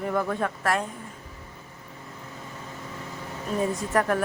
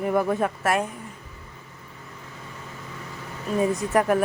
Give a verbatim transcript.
तुम्ही बघू शकताय मिरचीचा कलर